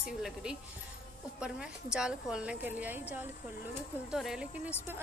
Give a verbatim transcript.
सी लग रही। ऊपर में जाल खोलने के लिए आई, जाल खोल लूँगी, खुल तो रहे लेकिन इसमें